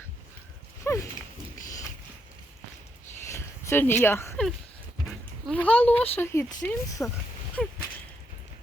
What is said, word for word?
Сьогодні я в галошах і джинсах.